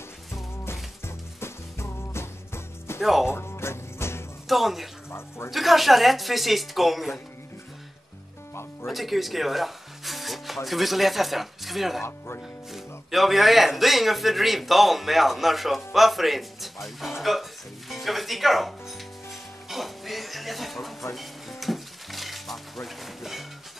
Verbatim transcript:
Ja, Daniel, du kanske har rätt för sist gången. Vad tycker vi ska göra? Ska vi så leta efter den? Ska vi göra det? Ja, vi har ju ändå ingen fördrivdan med annars, så varför inte? Ska, ska vi sticka då? Vi letar efter den.